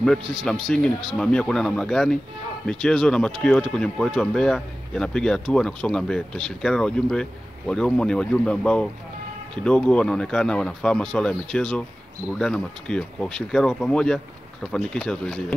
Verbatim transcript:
Mwetu sisi la msingi ni kusimamia kuona namna gani michezo na matukio yote kwenye mkoa wetu wa Mbeya yanapiga hatua na kusonga mbele. Tutashirikiana na wajumbe waliomo, ni wajumbe ambao kidogo wanaonekana wanafahamu masuala ya michezo, burudani na matukio. Kwa ushirikiano kwa pamoja tutafanikisha zoezi hili.